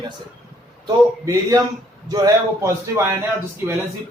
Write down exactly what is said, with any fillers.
से। तो बेरियम जो है वो पॉजिटिव आयन है और जिसकी वैलेंसी